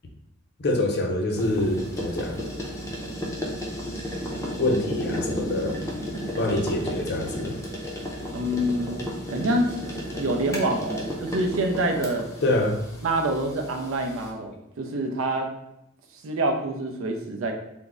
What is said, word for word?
各种小的，就是怎么讲问题啊什么的，帮你解决这样子。嗯，很像有联网哦，就是现在的 model 都是 online model， 就是它资料库是随时在